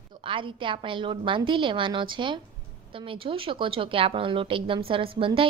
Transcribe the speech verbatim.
તો આ રીતે આપણે લોટ બાંધી લેવાનો છે। તમે જોઈ શકો છો કે આપણો લોટ એકદમ સરસ બંધાઈ